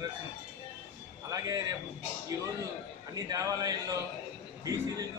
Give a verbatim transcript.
అలాగే రేపు ఈరోజు అన్ని దేవాలయాల్లో బీసీలు